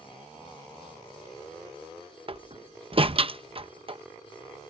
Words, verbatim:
(no speech)